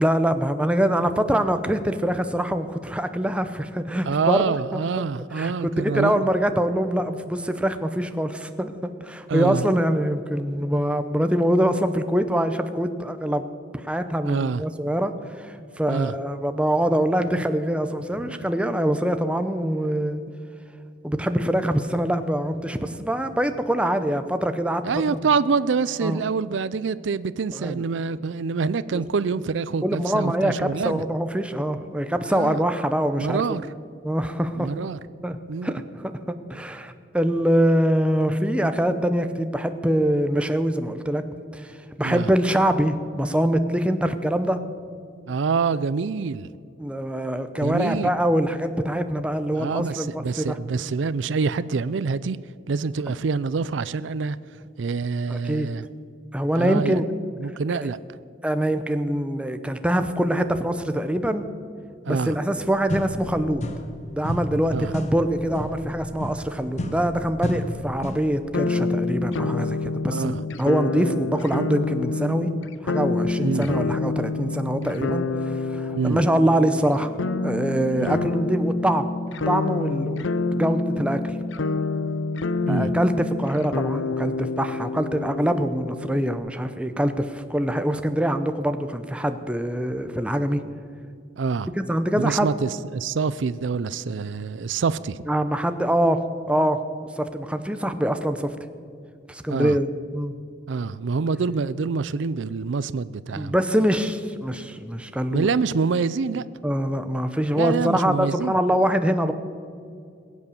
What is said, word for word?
لا لا بح- انا جاي انا فتره انا كرهت الفراخ الصراحه من كتر اكلها في في اه بره. اه اه كنت جيت كانوا. الاول ما رجعت اقول لهم لا بص فراخ ما فيش خالص. هي اه اصلا يعني يمكن مراتي موجوده اصلا في الكويت وعايشه في الكويت اغلب حياتها من اه وهي صغيره. اه فبقعد اقول لها انت خليجيه اصلا، بس هي مش خليجيه، لا هي مصريه طبعا و... وبتحب الفراخ، بس انا لا ما كنتش، بس بقى- بقيت باكلها عادي يعني فتره كده، قعدت ايوه، فتره. بتقعد مده بس اه الاول، بعد كده بت- بتنسى، عادي. انما انما هناك كان كل يوم فراخ كل ما اه وكبسه ما وبتاع هي كبسه شغلانه. وما فيش اه هي كبسه اه، وانواعها بقى ومش عارف مرار، ايه. مرار. مم. ال- في اكلات تانية كتير بحب المشاوي زي ما قلت لك. بحب اه الشعبي مصامت ليك انت في الكلام ده. اه، جميل، آه، كوارع جميل. بقى والحاجات بتاعتنا بقى اللي هو اه، الاصل بس المصري بس ده. بس بقى مش اي حد يعملها دي، لازم تبقى فيها نظافة، عشان انا اكيد. اه, هو انا آه يمكن يعني ممكن اقلق. انا يمكن كلتها في كل حته في مصر تقريبا، بس اه الاساس في واحد هنا اسمه خلود. ده عمل دلوقتي اه خد برج كده وعمل فيه حاجه اسمها قصر خلود. ده ده كان بادئ في عربيه كرشه تقريبا او حاجه زي كده، بس اه هو نضيف وباكل عنده يمكن من ثانوي حاجه و20 مم. سنه ولا حاجه و30 سنه هو تقريبا. ما مم. شاء الله عليه الصراحه. آه، اكل نضيف، والطعم الطعم وجوده الاكل. مم. اكلت في القاهره طبعا، وكلت في بحه، وكلت في اغلبهم والنصريه ومش عارف ايه، كلت في كل حاجه، واسكندريه عندكم برضو كان في حد آه، في العجمي. في اه، كذا عند كذا حد. مصمت الس- الصافي ده ولا الس- الصفتي؟ آه، ما حد اه اه صفتي، ما كان في صاحبي اصلا صفتي في اه اسكندريه. مم. اه، ما هم دول دول مشهورين بالمصمت بتاعهم. بس مش مش مش لا، خلود. مش مميزين، لا. آه لا ما فيش، هو لا لا، مش الصراحه ده سبحان مميزين. الله واحد هنا